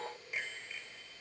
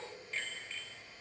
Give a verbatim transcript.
(no speech)